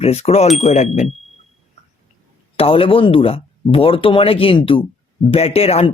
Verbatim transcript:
Press করে all করে রাখবেন। তাহলে বন্ধুরা বর্তমানে কিন্তু ব্যাটে রান